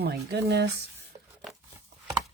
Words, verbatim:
my goodness.